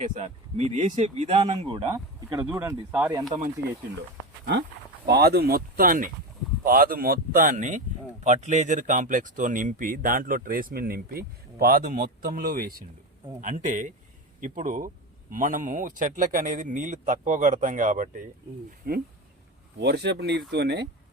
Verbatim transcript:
Sir మీరు వేసే విధానం కూడా ఇక్కడ చూడండి సార్ ఎంత మంచిగా వేసిండో. పాదు మొత్తాన్ని పాదు మొత్తాన్ని ఫర్టిలైజర్ కాంప్లెక్స్ తో నింపి దాంట్లో ట్రేస్మిన్ నింపి పాదు మొత్తంలో వేసిండు. అంటే ఇప్పుడు మనము చెట్లకు అనేది నీళ్లు తక్కువ కడతాం కాబట్టి వర్షపు నీరుతోనే